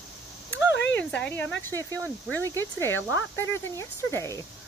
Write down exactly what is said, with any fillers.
Oh, hey, anxiety. I'm actually feeling really good today. A lot better than yesterday.